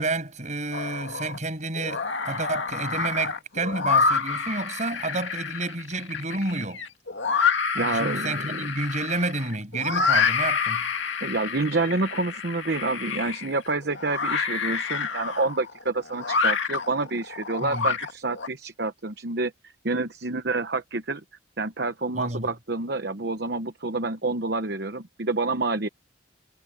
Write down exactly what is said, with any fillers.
Bülent, e, sen kendini adapte edememekten mi bahsediyorsun yoksa adapte edilebilecek bir durum mu yok? Ya Şimdi sen kendini güncellemedin mi? Geri mi kaldı? Ne yaptın? ya güncelleme konusunda değil abi. Yani şimdi yapay zekaya bir iş veriyorsun. Yani on dakikada sana çıkartıyor. Bana bir iş veriyorlar. Ben üç saatte iş çıkartıyorum. Şimdi yöneticini de hak getir. Yani performansa Anladım. baktığımda ya bu o zaman bu tool'a ben on dolar veriyorum. Bir de bana maliyet.